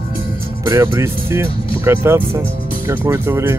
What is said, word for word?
приобрести, покататься какое-то время.